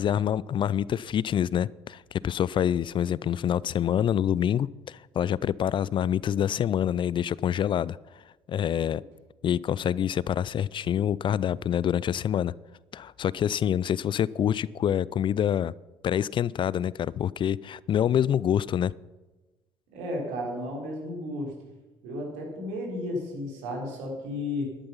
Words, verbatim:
a ma- a marmita fitness, né? Que a pessoa faz, um exemplo, no final de semana, no domingo, ela já prepara as marmitas da semana, né? E deixa congelada. É, e aí consegue separar certinho o cardápio, né? Durante a semana. Só que assim, eu não sei se você curte co- é, comida pré-esquentada, né, cara? Porque não é o mesmo gosto, né? É, cara, não é o mesmo gosto. Eu até comeria, assim, sabe? Só que